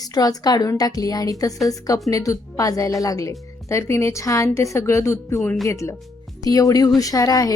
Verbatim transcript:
Straws काढून टाकली आणि तसंच कपने दूध पाजायला लागले. तर तिने छान ते सगळं दूध पिऊन घेतलं. ती एवढी हुशार आहे